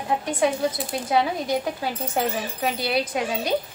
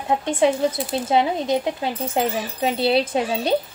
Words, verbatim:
Thirty సైజులో చూపించాను, ఇది అయితే ట్వంటీ సైజ్ అండి, ట్వంటీ ఎయిట్ సైజ్ అండి.